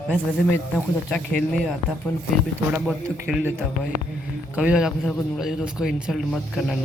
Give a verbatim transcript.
वैसे वैसे मैं इतना कुछ अच्छा खेल नहीं आता, पर फिर भी थोड़ा बहुत तो खेल लेता भाई। कभी अगर आपके साथ कुछ तो उसको इंसल्ट मत करना।